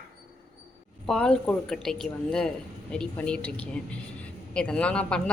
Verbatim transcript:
பால் கொழுக்கட்டைக்கு வந்து ரெடி பண்ணிகிட்ருக்கேன். இதெல்லாம் நான் பண்ண